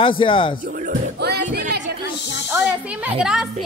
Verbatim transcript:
Gracias. Yo me lo recogí. O decime, o decime gracias.